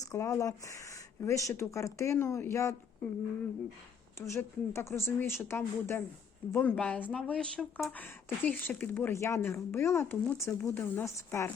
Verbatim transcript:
склала вишиту картину. Я вже так розумію, що там буде бомбезна вишивка. Таких ще підбор я не робила, тому це буде у нас перше.